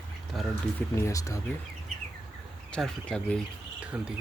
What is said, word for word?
তার দুই ফিট নিয়ে আসতে হবে, চার ফিট লাগবে এইখান থেকে।